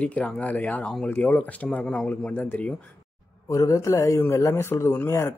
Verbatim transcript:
இருக்கிறாங்க அதில் யார் அவங்களுக்கு எவ்வளோ கஷ்டமாக இருக்குன்னு அவங்களுக்கு மட்டும் தான் தெரியும். ஒரு விதத்தில் இவங்க எல்லாமே சொல்கிறது உண்மையாக